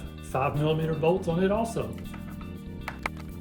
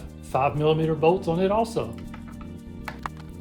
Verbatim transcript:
five millimeter bolts on it also.